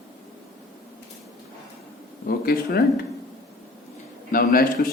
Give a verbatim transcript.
Okay, student. Now next question.